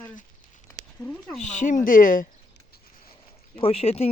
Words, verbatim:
Şimdi poşetin